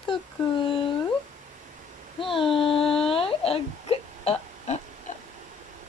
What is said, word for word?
Cuckoo. Hi. Uh, good. Uh, uh, uh.